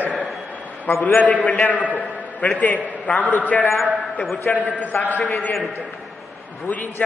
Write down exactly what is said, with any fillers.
మా గురుగారి దగ్గరికి వెళ్ళారనుకో, వెళితే రాముడు వచ్చాడా అంటే వచ్చాడని చెప్పి సాక్ష్యం ఏది అడుగుతాడు. పూజించా